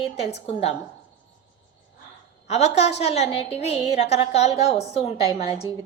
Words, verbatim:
తెలుసుకుందాము. అవకాశాలు అనేటివి రకరకాలుగా వస్తూ ఉంటాయి మన జీవితం